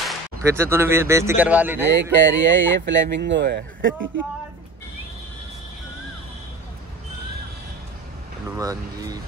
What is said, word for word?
फिर से तूने बेइज्जती करवा ली। ये कह रही है ये फ्लेमिंगो है। हनुमान जी